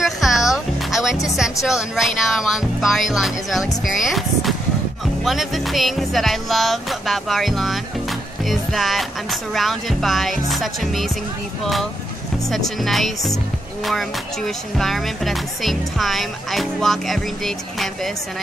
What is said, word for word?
Rachel, I went to Central and right now I'm on Bar Ilan Israel Experience. One of the things that I love about Bar Ilan is that I'm surrounded by such amazing people, such a nice, warm Jewish environment, but at the same time I walk every day to campus and I